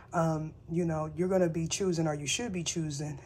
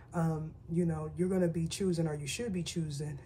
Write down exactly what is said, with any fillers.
Um, you know, you're going to be choosing, or you should be choosing